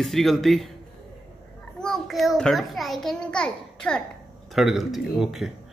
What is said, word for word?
तीसरी गलती third third गलती ओके।